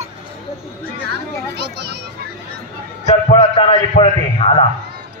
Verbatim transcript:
चल पळत तानाजी पळते आला